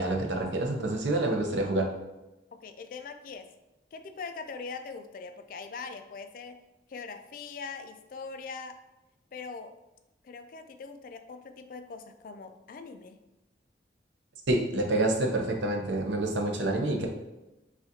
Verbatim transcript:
a lo que te refieres, entonces sí, dale, me gustaría jugar. Ok, el tema aquí es, ¿qué tipo de categoría te gustaría? Porque hay varias, puede ser geografía, historia, pero creo que a ti te gustaría otro tipo de cosas como anime. Sí, le pegaste perfectamente. Me gusta mucho el anime y que